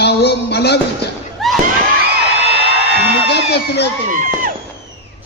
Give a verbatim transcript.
मला विचार बसलो होतो